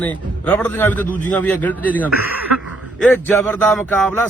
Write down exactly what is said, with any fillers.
ਨੇ ਰਬੜ ਦੀਆਂ ਵੀ ਤੇ ਦੂਜੀਆਂ ਵੀ ਆ ਗਿਲਟ ਦੀਆਂ ਵੀ। ਇਹ ਜ਼ਬਰਦਸਤ ਮੁਕਾਬਲਾ